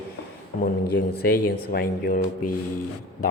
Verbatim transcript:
มุนยังเซยังสวายโยปี